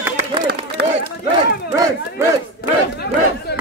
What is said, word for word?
Red, red, red, red, red, red.